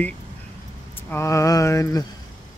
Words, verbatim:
on